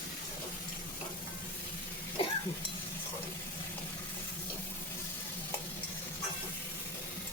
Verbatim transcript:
(no speech)